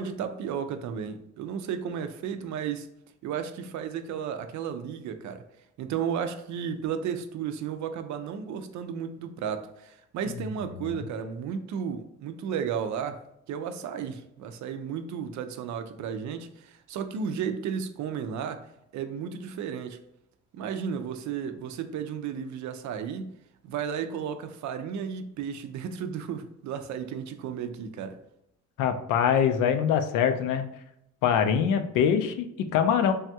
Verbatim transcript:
de tapioca também. Eu não sei como é feito, mas eu acho que faz aquela, aquela liga, cara. Então eu acho que pela textura, assim, eu vou acabar não gostando muito do prato. Mas tem uma coisa, cara, muito, muito legal lá, que é o açaí. O açaí muito tradicional aqui pra gente. Só que o jeito que eles comem lá é muito diferente. Imagina, você, você pede um delivery de açaí, vai lá e coloca farinha e peixe dentro do, do açaí que a gente come aqui, cara. Rapaz, aí não dá certo, né? Farinha, peixe e camarão.